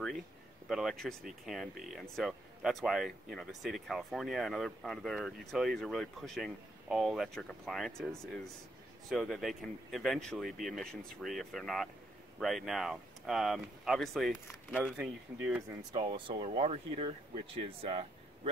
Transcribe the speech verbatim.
free, but electricity can be. And so that's why, you know, the state of California and other other utilities are really pushing all electric appliances, is so that they can eventually be emissions free if they're not right now. Um, obviously, another thing you can do is install a solar water heater, which is uh,